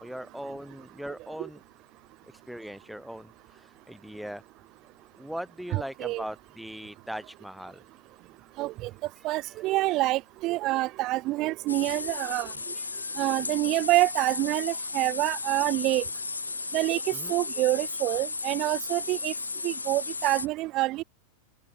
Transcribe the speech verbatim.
your own your own experience, your own idea. What do you like Okay. about the Taj Mahal? Okay. The firstly, I liked uh, Taj Mahal's near uh, uh, the nearby Taj Mahal have a, a lake. The lake is Mm-hmm. so beautiful, and also the if we go the Taj Mahal in early